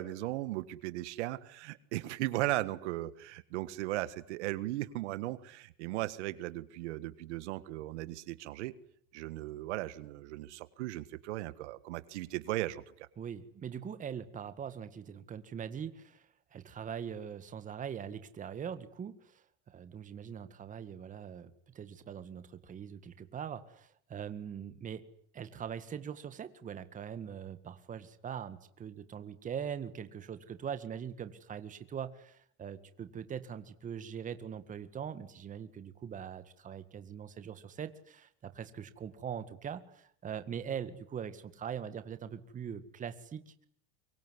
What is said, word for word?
la maison, m'occuper des chiens et puis voilà donc heu, donc c'est voilà, c'était elle oui, moi non et moi c'est vrai que là depuis, heu, depuis deux ans qu'on a décidé de changer, je ne voilà, je ne je ne sors plus, je ne fais plus rien quoi, comme activité de voyage en tout cas. Oui, mais du coup, elle, par rapport à son activité, donc comme tu m'as dit, elle travaille, heu, sans arrêt et à l'extérieur du coup, heu, donc j'imagine un travail, heu, voilà, heu, peut-être, je sais pas, dans une entreprise ou quelque part. Hem, mais elle travaille sept jours sur sept ou elle a quand même, heu, parfois, je sais pas, un petit peu de temps le week-end ou quelque chose? Parce que toi, j'imagine comme tu travailles de chez toi, heu, tu peux peut-être un petit peu gérer ton emploi du temps, même si j'imagine que du coup, bah, tu travailles quasiment sept jours sur sept, d'après ce que je comprends en tout cas. Heu, mais elle, du coup, avec son travail, on va dire peut-être un peu plus, heu, classique